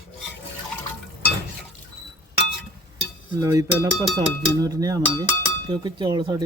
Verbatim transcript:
ਲਓ ਜੀ ਪਹਿਲਾਂ ਆਪਾਂ ਸਬਜ਼ੀ ਨੂੰ ਰਿੰਨਾਵਾਂਗੇ ਕਿਉਂਕਿ ਚੌਲ ਸਾਡੇ